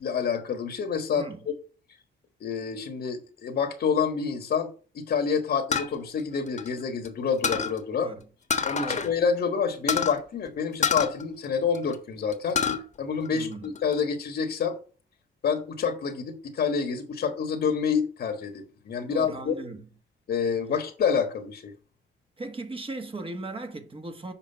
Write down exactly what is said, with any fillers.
alakalı bir şey. Mesela Hımm. e, şimdi e, vakti olan bir insan İtalya'ya tatil otobüsle gidebilir. Geze geze, dura dura dura dura. Evet. Onun için eğlence olur ama işte benim vaktim yok. Benim işte tatilim senede on dört gün zaten. Yani bunun beş gün İtalya'da geçireceksem ben uçakla gidip İtalya'ya gezip uçakla hızla dönmeyi tercih ederim. Yani biraz da, e, vakitle alakalı bir şey. Peki bir şey sorayım, merak ettim. Bu son